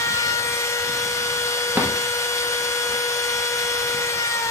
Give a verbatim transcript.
(no speech)